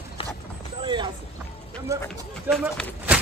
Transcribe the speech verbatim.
Dale, ya.